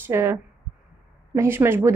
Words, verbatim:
ما هيش مجبودة